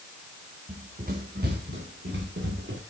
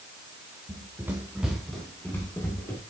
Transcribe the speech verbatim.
(no speech)